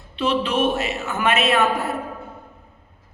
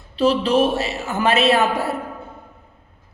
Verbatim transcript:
तो दो हमारे यहाँ पर